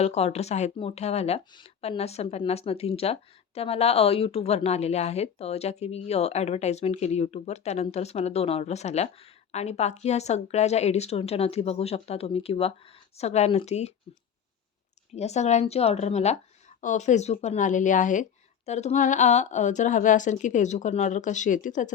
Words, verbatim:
Bulk orders आहेत मोठ्यावाल्या पन्नास पन्नास नथींच्या, त्या मला यूट्यूबवरनं आलेल्या आहेत, ज्या की मी ॲडव्हर्टाईजमेंट केली यूट्यूबवर, त्यानंतरच मला दोन ऑर्डर्स आल्या. आणि बाकी ह्या सगळ्या ज्या एडी स्टोनच्या नथी बघू शकता तुम्ही किंवा सगळ्या नथी, या सगळ्यांची ऑर्डर मला फेसबुकवरून आलेली आहे. तर तुम्हाला जर हव्या असेल की फेसबुकवरून ऑर्डर कशी येते त्याचं